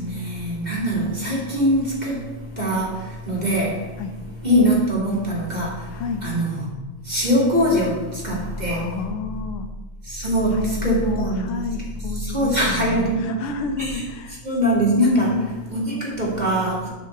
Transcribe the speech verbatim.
えー、なんだろう、最近作ったので、はい、いいなと思ったのが、はい、あの塩麹を使ってそう作ったんですけど、そうそうそうなんです。なんかお肉とか